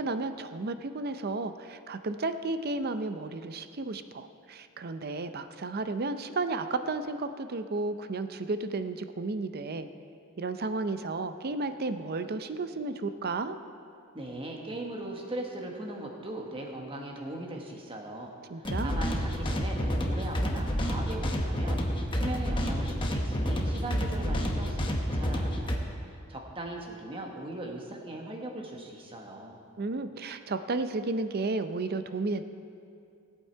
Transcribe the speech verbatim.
나면 정말 피곤해서 가끔 짧게 게임하며 머리를 식히고 싶어. 그런데 막상 하려면 시간이 아깝다는 생각도 들고 그냥 즐겨도 되는지 고민이 돼. 이런 상황에서 게임할 때 뭘 더 신경 쓰면 좋을까? 네, 게임으로 스트레스를 푸는 것도 뇌 건강에 도움이 될 수 있어요. 진짜? 다만 자기 전에 뇌를 오해하거나 과하게 관리하면 수면에 영향을 줄 수 있으니 시간 조절만 신경 쓰면 괜찮아요. 적당히 즐기면 오히려 일상에 활력을 줄 수 있어요. 음, 적당히 즐기는 게 오히려 도움이 된